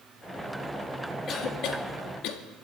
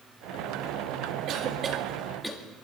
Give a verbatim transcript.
(no speech)